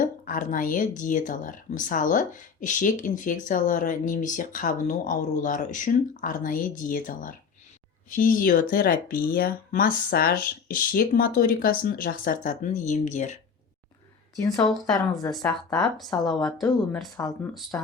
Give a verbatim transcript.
арнайы диеталар. Мысалы, ішек инфекциялары немесе қабыну аурулары үшін арнайы диеталар. Физиотерапия, массаж, ішек моторикасын жақсартатын емдер. Денсаулықтарыңызды сақтап, салауатты өмір салтын ұстаңыз.